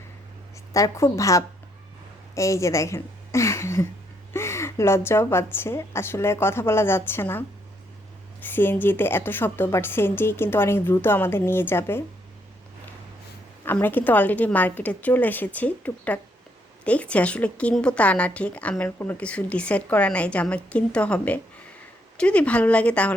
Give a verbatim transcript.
তার খুব ভাব, এই যে দেখেন লজ্জাও পাচ্ছে, আসলে কথা বলা যাচ্ছে না। সিএনজিতে এত শব্দ, বাট সিএনজি কিন্তু অনেক দ্রুত আমাদের নিয়ে যাবে। আমরা কিন্তু অলরেডি মার্কেটে চলে এসেছি, টুকটাক দেখছি, আসলে কিনবো তা না ঠিক, আমার কোনো কিছু ডিসাইড করা নাই যে আমার কিনতে হবে। যদি ভালো লাগে তাহলে